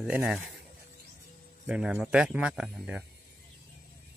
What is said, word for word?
dễ làm, đường nào nó tét mắt là làm được.